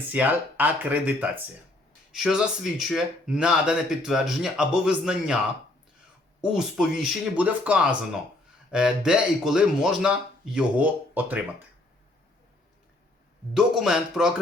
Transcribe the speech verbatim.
акредитація, що засвідчує надане підтвердження або визнання. У сповіщенні буде вказано, де і коли можна його отримати. Документ про акредитацію